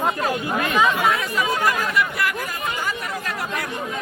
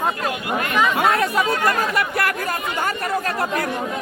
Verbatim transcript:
हमारा सबूत का मतलब क्या? सुधार करोगे तो